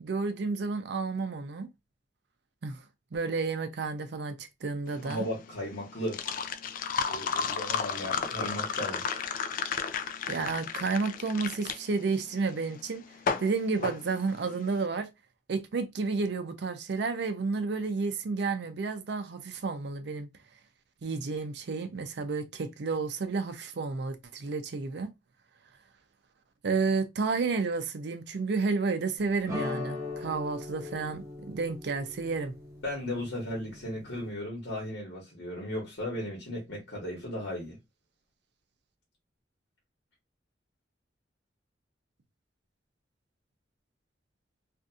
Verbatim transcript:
Gördüğüm zaman almam onu. Böyle yemekhanede falan çıktığında da. Ama bak kaymaklı. Yani kaymak da var. Ya kaymaklı olması hiçbir şey değiştirmiyor benim için. Dediğim gibi bak zaten adında da var. Ekmek gibi geliyor bu tarz şeyler ve bunları böyle yiyesim gelmiyor. Biraz daha hafif olmalı benim yiyeceğim şey. Mesela böyle kekli olsa bile hafif olmalı. Trileçe gibi. Ee, tahin helvası diyeyim. Çünkü helvayı da severim yani. Kahvaltıda falan denk gelse yerim. Ben de bu seferlik seni kırmıyorum. Tahin helvası diyorum. Yoksa benim için ekmek kadayıfı daha iyi.